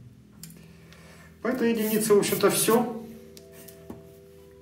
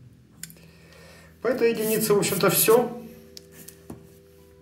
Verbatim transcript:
По этой единице, в общем-то, все.